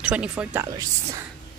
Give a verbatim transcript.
twenty-four dollars.